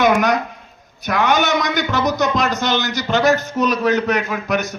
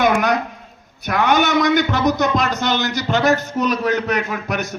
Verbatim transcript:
చాలా మంది ప్రభుత్వ పాఠశాల నుంచి ప్రైవేట్ స్కూళ్ళకు వెళ్ళిపోయేటువంటి పరిస్థితి.